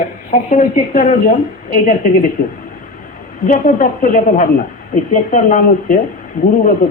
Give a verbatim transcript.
সবসময় চেকটার ওজন এইটার থেকে বেশি। যত তত্ত্ব যত ভাবনা, এই চেকটার নাম হচ্ছে গুরুগত